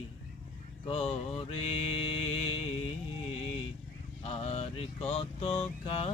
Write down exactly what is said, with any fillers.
করে আর কত